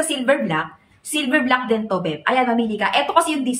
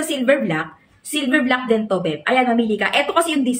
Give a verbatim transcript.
silver black, silver black din to, babe. Ayan, mamili ka. Ito kasi yung design.